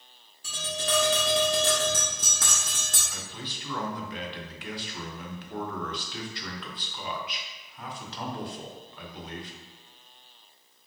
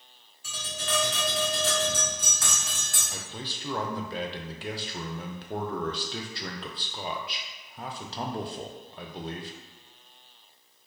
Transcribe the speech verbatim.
I placed her on the bed in the guest room and poured her a stiff drink of scotch. Half a tumbleful, I believe.